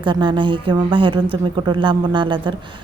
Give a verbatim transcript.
करणार नाही किंवा बाहेरून तुम्ही कुठून लांबून आला तर